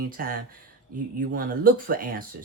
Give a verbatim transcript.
Meantime, you, you want to look for answers.